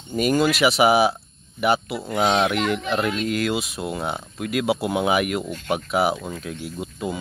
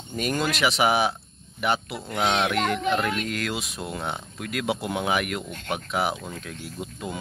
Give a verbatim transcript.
Niingon siya sa dato nga relihiyoso nga pwede ba ko mangayo og pagkaon kay gigutom